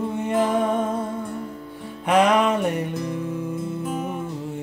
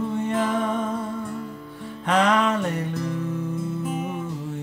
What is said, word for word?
Hallelujah.